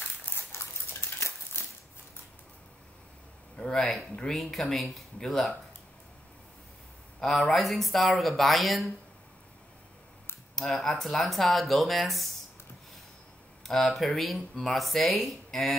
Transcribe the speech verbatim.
Alright, green coming. Good luck. Uh, Rising Star, we got Bayern. Uh, Atalanta, Gomez. Uh, Perrine, Marseille. And